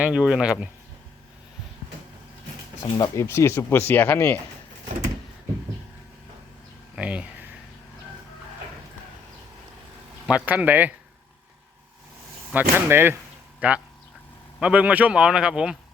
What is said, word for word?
ยังอยู่อยู่นะครับนี่สำหรับ เอฟ ซี Super เสียคันนี้นี่มักขั้นใดมักขั้นใดกะมาเบิ่งมาชมเอานะครับผม